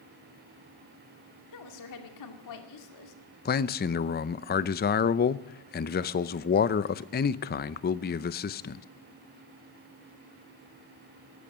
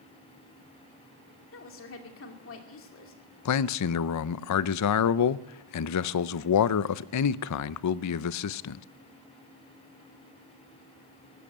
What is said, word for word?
Palliser had become quite useless. Plants in the room are desirable, and vessels of water of any kind will be of assistance.